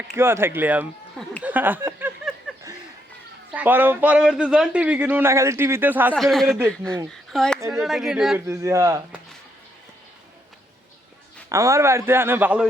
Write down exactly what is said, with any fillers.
কেউ থাকলাম পরবর্তী জন টিভি কিনবো না খালি টিভিতে সার্চ করে করে দেখবো আমার বাড়িতে ভালো